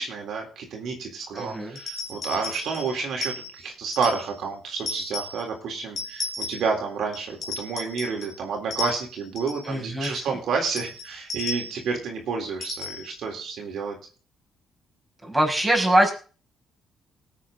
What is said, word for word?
да, какие-то нити, ты сказал. Мгм. Вот, а что, ну, вообще насчет каких-то старых аккаунтов в соцсетях, да, допустим, у тебя там раньше какой-то «Мой мир» или там «Одноклассники» было там в Мгм. шестом классе, и теперь ты не пользуешься, и что с ними делать? Вообще желать